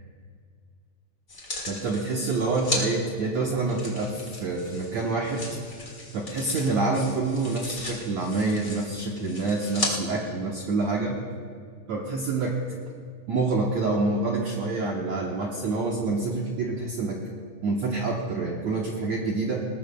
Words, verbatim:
فانت بتحس اللي هو انت ايه، يعني انت مثلا لما بتبقى في في مكان واحد، فبتحس ان العالم كله نفس شكل العماير، نفس شكل الناس، نفس الاكل، نفس كل حاجه. فبتحس انك مغلق كده او منغلق شويه عن العالم، عكس اللي هو مثلا لما تسافر كتير بتحس انك منفتح اكتر، يعني كل ما تشوف حاجات جديده